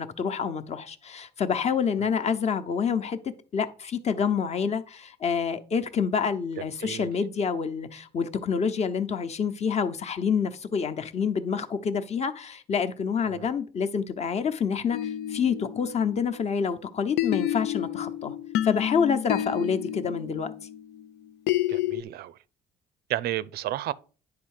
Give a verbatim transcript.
إنك تروح أو ما تروحش، فباحاول إن أنا أزرع جواهم حتّة لأ، في تجمُّع عيلة، آآ اركن بقى السوشيال جميل. ميديا وال والتكنولوجيا اللي أنتم عايشين فيها وساحلين نفسكم يعني داخلين بدماغكم كده فيها، لأ اركنوها على إمم. جنب، لازم تبقى عارف إن إحنا في طقوس عندنا في العيلة وتقاليد ما ينفعش نتخطاها، فباحاول أزرع في أولادي كده من دلوقتي. جميل أوي. يعني بصراحة